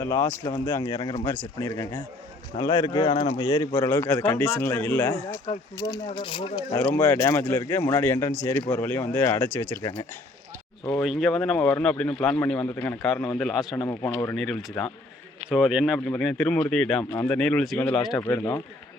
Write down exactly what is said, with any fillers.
லாஸ்ட்டில் வந்து அங்கே இறங்குற மாதிரி செட் பண்ணியிருக்காங்க. நல்லா இருக்குது. ஆனால் நம்ம ஏறி போகிற அளவுக்கு அது கண்டிஷனில் இல்லை. அது ரொம்ப டேமேஜில் இருக்குது. முன்னாடி என்ட்ரன்ஸ் ஏறி போகிற வழியும் வந்து அடைச்சி வச்சுருக்காங்க. ஸோ இங்கே வந்து நம்ம வரணும் அப்படின்னு பிளான் பண்ணி வந்ததுக்கான காரணம் வந்து லாஸ்ட்டாக நம்ம போன ஒரு நீர்வீழ்ச்சி தான். ஸோ அது என்ன அப்படின்னு பார்த்தீங்கன்னா திருமூர்த்தி டேம். அந்த நீர்வீழ்ச்சிக்கு வந்து லாஸ்ட்டாக போயிருந்தோம்.